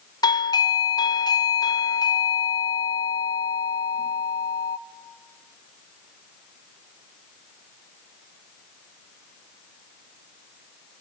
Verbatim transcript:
(no speech)